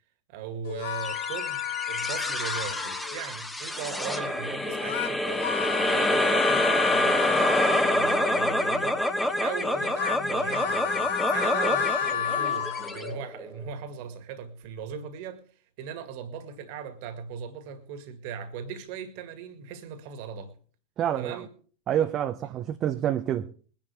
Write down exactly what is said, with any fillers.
او آه، طب الفصل الوظيفي. يعني انت طالب ان هو ان هو يحافظ على صحتك في الوظيفه ديت، ان انا اظبط لك القعده بتاعتك واظبط لك الكرسي بتاعك واديك شويه تمارين بحيث ان انت تحافظ على ضغطك. فعلا. تمام. ايوه فعلا صح، انا شفت ناس بتعمل كده.